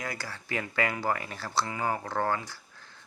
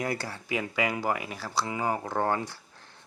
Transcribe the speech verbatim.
อากาศเปลี่ยนแปลงบ่อยนะครับข้างนอกร้อน